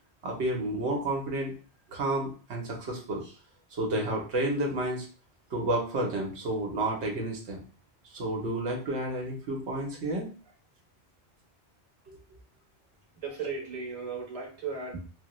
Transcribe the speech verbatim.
appear more confident, calm, and successful. So they have trained their minds to work for them, so not against them. So do you like to add any few points here? Definitely, you know, I would like to add